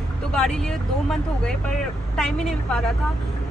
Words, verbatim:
तो गाड़ी लिए दो मंथ हो गए पर टाइम ही नहीं मिल पा रहा था।